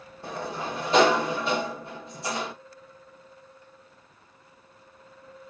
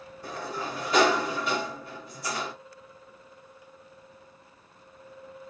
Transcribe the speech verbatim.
(no speech)